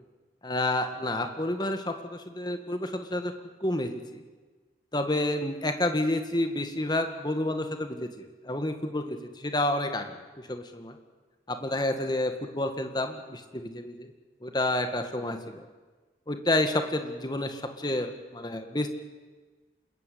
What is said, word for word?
আ না, পরিবারের সব সদস্যদের পরিবার সদস্যদের সাথে খুব কম ভিজেছি। তবে একা ভিজেছি বেশিরভাগ বন্ধু-বান্ধবের সাথে ভিজেছি এবং এই ফুটবল খেলছি। সেটা অনেক আগে শৈশবের সময়। আপনার দেখা গেছে যে ফুটবল খেলতাম বৃষ্টিতে ভিজে, ভিজে। ওইটা একটা সময় ছিল। ওইটাই সবচেয়ে জীবনের সবচেয়ে মানে বেস্ট